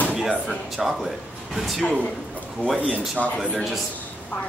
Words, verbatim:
be that for chocolate. The two, Hawaii and chocolate, they're just